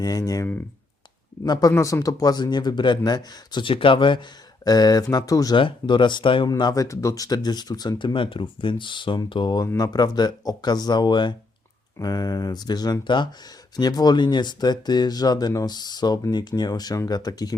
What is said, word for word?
Nie, nie. Na pewno są to płazy niewybredne. Co ciekawe, w naturze dorastają nawet do czterdziestu centymetrów, więc są to naprawdę okazałe zwierzęta. W niewoli niestety żaden osobnik nie osiąga takich